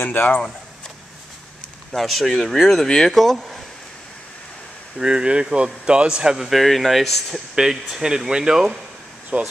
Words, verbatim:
and down. Now I'll show you the rear of the vehicle. The rear vehicle does have a very nice big tinted window.